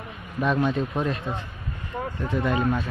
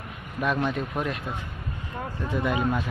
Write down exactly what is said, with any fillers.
Bagmati four यस्तो छ त्यो दाइले माछा